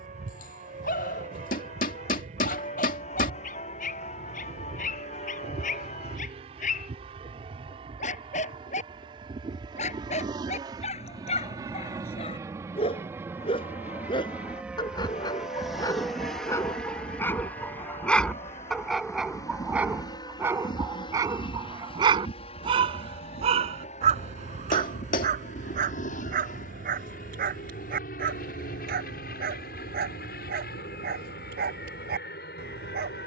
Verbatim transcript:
(no speech)